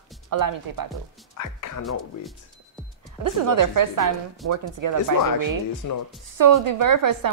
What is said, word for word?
Olamide Baddo. I cannot wait. This is not their first time working together, by the way. It's not. So the very first time